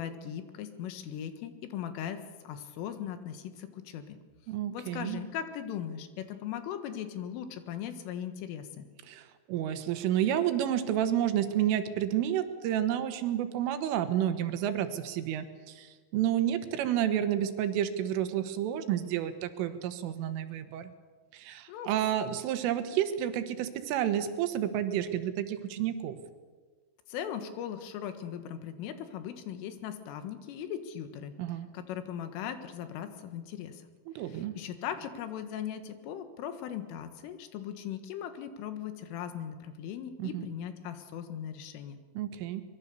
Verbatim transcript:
гибкость, мышление и помогает осознанно относиться к учебе. Okay. Вот скажи, как ты думаешь, это помогло бы детям лучше понять свои интересы? Ой, слушай, ну я вот думаю, что возможность менять предметы, она очень бы помогла многим разобраться в себе. Но некоторым, наверное, без поддержки взрослых сложно сделать такой вот осознанный выбор. А, слушай, а вот есть ли какие-то специальные способы поддержки для таких учеников? В целом в школах с широким выбором предметов обычно есть наставники или тьюторы, Ага, которые помогают разобраться в интересах. удобно. Еще также проводят занятия по профориентации, чтобы ученики могли пробовать разные направления и Мгм. принять осознанное решение. Окей.